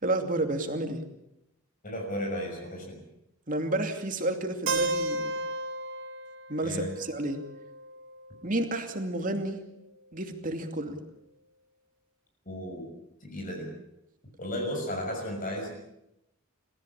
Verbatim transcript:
ايه الاخبار يا باشا؟ عامل ايه؟ ايه الاخبار يا ريس؟ وحشني. انا امبارح في سؤال كده في دماغي، عمال اسال نفسي ايه؟ عليه. مين احسن مغني جه في التاريخ كله؟ اوه، تقيله دي. والله بص، على حسب انت عايز ايه.